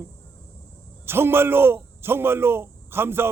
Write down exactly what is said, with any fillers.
정말로 정말로 감사합니다.